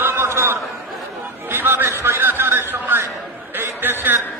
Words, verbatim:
বছর কিভাবে স্বৈরাচারের সময় এই দেশের